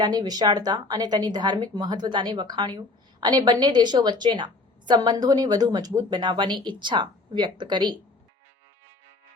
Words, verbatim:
ની વિશાળતા અને તેની ધાર્મિક મહત્વતાને વખાણ્યું અને બંને દેશો વચ્ચેના સંબંધોને વધુ મજબૂત બનાવવાની ઈચ્છા વ્યક્ત કરી.